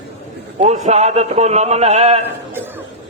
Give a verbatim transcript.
उस शहादत को नमन है